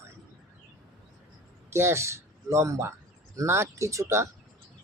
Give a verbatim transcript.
কেশ লম্বা, নাক কিছুটা